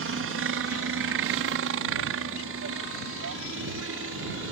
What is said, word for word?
(no speech)